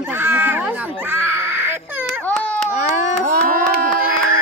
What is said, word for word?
Oh.